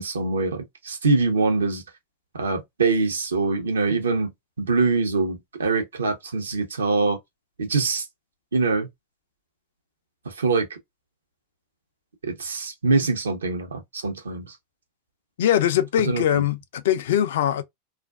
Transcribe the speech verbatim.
some way, like Stevie Wonder's uh, bass, or you know, even blues, or Eric Clapton's guitar. It just, you know, I feel like it's missing something now sometimes. Yeah, there's a big um, a big hoo-ha